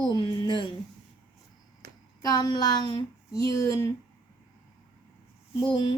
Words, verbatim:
กลุ่มหนึ่งกำลังยืนมุง